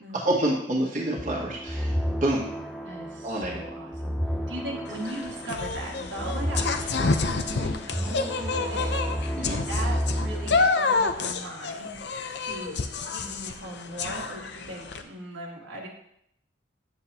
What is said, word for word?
On the on the female flowers. Boom. That is On so it. awesome. Do you think when you discovered that, you thought, "Oh my gosh, that really opened your mind to even become more," or did you think, "Mm, I'm I didn't